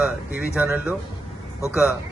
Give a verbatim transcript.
TV ఛానల్లో ఒక